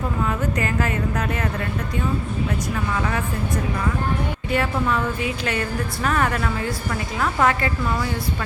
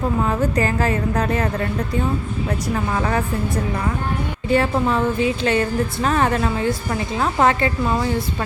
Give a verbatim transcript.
இடியாப்ப மாவு தேங்காய் இருந்தாலே அது ரெண்டுத்தையும் வச்சு நம்ம அழகாக செஞ்சிடலாம். இடியாப்ப மாவு வீட்டில் இருந்துச்சுன்னா அதை நம்ம யூஸ் பண்ணிக்கலாம். பாக்கெட் மாவும் யூஸ் பண்ணி